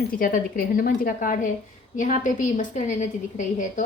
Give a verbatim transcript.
जी ज़्यादा दिख रही है। हनुमान जी का कार्ड है, यहाँ पे भी मस्कुलिन एनर्जी दिख रही है। तो